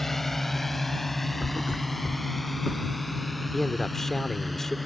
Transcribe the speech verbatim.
He ended up shouting and shit